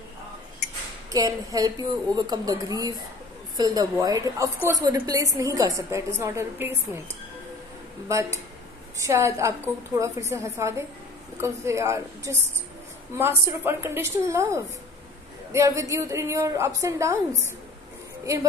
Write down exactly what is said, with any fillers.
can help you overcome the grief, fill the void. Of course वो replace नहीं कर सकता, it is not a replacement, but शायद आपको थोड़ा फिर से हंसा दे, because they are just master of unconditional love. They are with you in your ups and downs. In